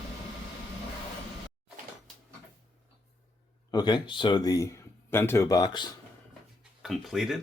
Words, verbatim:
Okay, so the bento box completed.